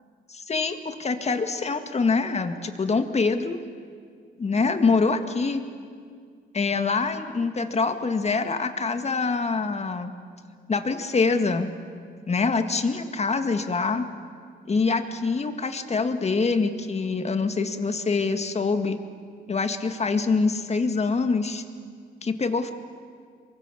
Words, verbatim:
Sim, porque aqui era o centro, né? Tipo, Dom Pedro, né, morou aqui. É, lá em Petrópolis era a casa da princesa, né? Ela tinha casas lá. E aqui o castelo dele, que eu não sei se você soube, eu acho que faz uns seis anos que pegou.